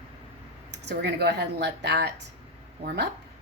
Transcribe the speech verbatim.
So we're going to go ahead and let that warm up.